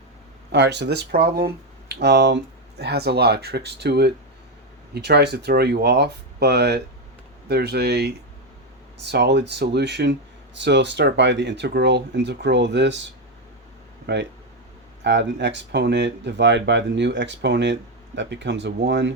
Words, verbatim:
All right, so this problem um, has a lot of tricks to it. He tries to throw you off, but there's a solid solution. So start by the integral. Integral of this, right? Add an exponent, divide by the new exponent. That becomes a one.